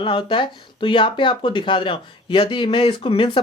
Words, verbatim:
होता है। तो यहाँ पे आपको दिखा दे रहा हूँ, यदि मैं इसको मीन्स